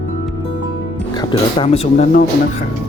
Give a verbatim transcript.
ครับเดี๋ยวเราตามมาชมด้านนอกนะครับ